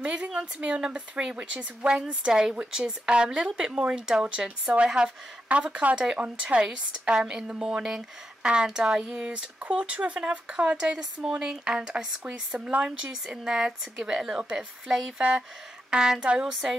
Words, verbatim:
Moving on to meal number three, which is Wednesday, which is um, a little bit more indulgent. So I have avocado on toast um, in the morning, and I used a quarter of an avocado this morning, and I squeezed some lime juice in there to give it a little bit of flavour. And I also